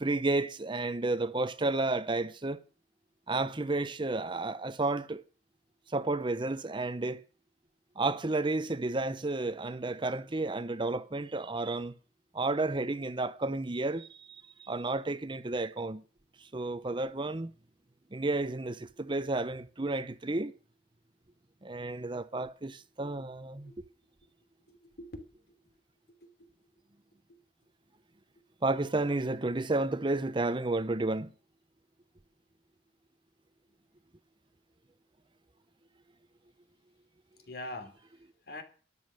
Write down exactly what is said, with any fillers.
frigates and uh, the coastal uh, types, uh, amphibious uh, assault support vessels, and auxiliaries designs uh, and uh, currently under development or on order heading in the upcoming year are not taken into the account. So for that one, India is in the sixth place having two ninety-three, and the Pakistan Pakistan is at twenty-seventh place with having one twenty-one. Yeah. And